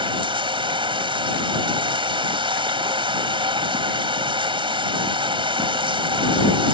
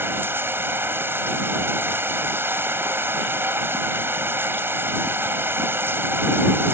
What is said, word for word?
(no speech)